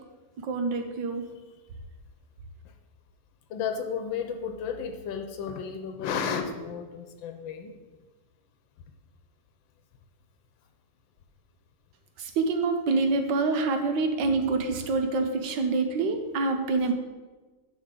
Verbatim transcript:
Gondekyo. That's a good way to put it. It felt so believable in its more twisted way. Speaking of believable, have you read any good historical fiction lately? I have been a